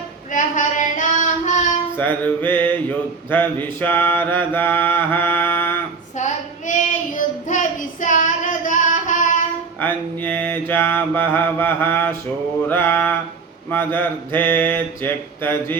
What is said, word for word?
प्रहरणाः सर्वे युद्धविशारदाः सर्वे युद्धविशारदाः अन्ये च बहवः शूरा मदर्थे त्यक्तजी